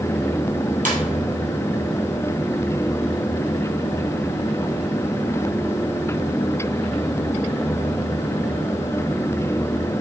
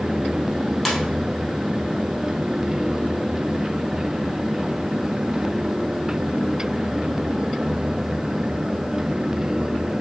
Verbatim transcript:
(no speech)